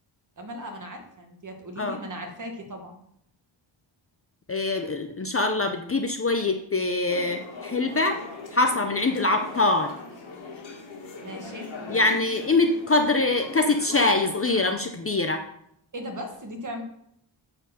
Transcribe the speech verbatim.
اما لا ما انا عارفه، انت هتقولي لي ما اه. انا عارفاكي طبعا. آه، ان شاء الله بتجيب شويه آه، حلبه حصى من عند العطار. ماشي. يعني قيمه قدر كاسه شاي صغيره مش كبيره. ايه ده بس دي تعمل؟